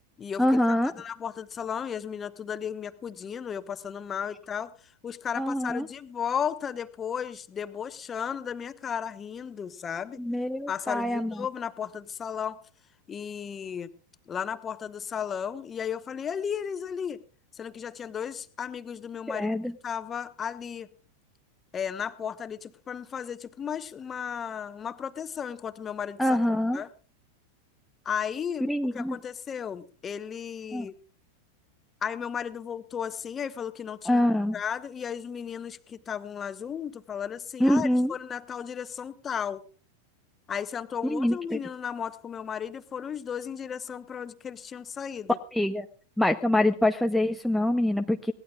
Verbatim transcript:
E eu fiquei Aham. trancada na porta do salão e as meninas tudo ali me acudindo, eu passando mal e tal. Os caras passaram Aham. de volta depois, debochando da minha cara, rindo, sabe? Meu Passaram pai de amado. novo na porta do salão. E lá na porta do salão. E aí eu falei, ali, eles ali. Sendo que já tinha dois amigos do meu marido que Credo. estavam ali, é, na porta ali, tipo, para me fazer, tipo, uma, uma, uma proteção enquanto meu marido saía. Aham. Aí, o que Menina. aconteceu? Ele. Aí meu marido voltou assim, aí falou que não tinha Ah. encontrado, e aí os meninos que estavam lá junto falaram assim: ah, eles Uhum. foram na tal direção tal. Aí sentou um Menina, outro que menino na moto com meu marido e foram os dois em direção para onde que eles tinham saído. amiga. Mas seu marido pode fazer isso não, menina, porque